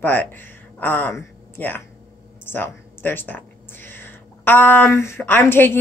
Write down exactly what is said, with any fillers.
But, um, yeah. So, there's that. Um, I'm taking